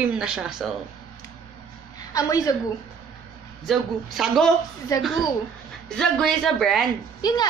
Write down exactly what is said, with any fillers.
na siya, so... Amoy Zagu. Zagu. Sago? Zagu. Zagu is a brand. Yun nga.